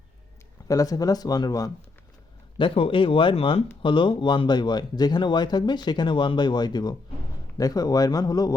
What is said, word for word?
প্লাসে প্লাস ওয়ানের ওয়ান। দেখো এই ওয়াইয়ের মান হলো ওয়ান বাই ওয়াই, যেখানে ওয়াই থাকবে সেখানে ওয়ান বাই ওয়াই দেবো। দেখো ওয়াইয়ের মান হলো